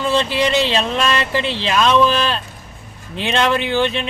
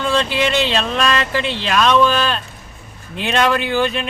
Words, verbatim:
ಎಲ್ಲ ಕಡೆ ಯಾವ ನೀರಾವರಿ ಯೋಜನೆ